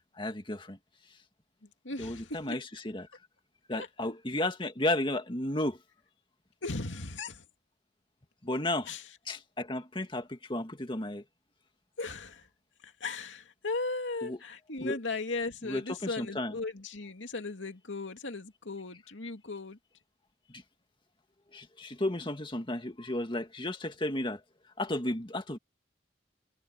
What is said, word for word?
I have a girlfriend. There was a time I used to say that. That I, if you ask me, do you have a girlfriend? No. But now, I can print her picture and put it on my. we, You know we, that yes, we uh, were this talking one is sometime. O G. This one is a gold. This one is gold, real gold. She, she told me something sometimes. She, she was like, she just texted me that out of the out of